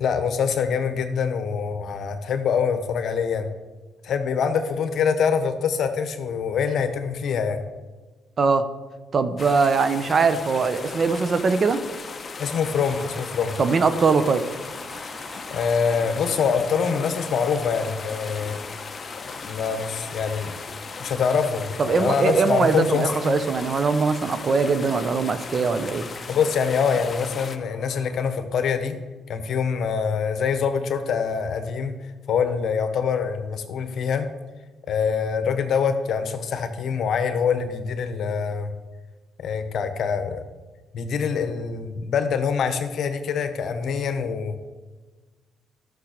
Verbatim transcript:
لا، مسلسل جامد جدا وهتحبه قوي تتفرج عليه يعني. تحب يبقى عندك فضول كده تعرف القصة هتمشي وايه اللي هيتم فيها يعني. اه طب آه، يعني مش عارف هو اسمه ايه المسلسل تاني كده. اسمه فروم اسمه فروم. طب مين ابطاله طيب؟ آه بص، هو أبطالهم الناس مش معروفة يعني. آه ما مش يعني مش هتعرفهم. طب ايه م- أنا ايه إيه نفسي ما أعرفهمش مميزاتهم، ايه أصلا. خصائصهم يعني؟ هل هم مثلا اقوياء جدا ولا هل هم اذكياء ولا ايه؟ بص يعني اه يعني مثلا الناس اللي كانوا في القرية دي كان فيهم آه، زي ضابط شرطة آه، قديم، فهو اللي يعتبر المسؤول فيها. آه، الراجل دوت يعني شخص حكيم وعاقل، هو اللي بيدير ال آه، ك ك بيدير ال- البلدة اللي هم عايشين فيها دي كده كأمنيا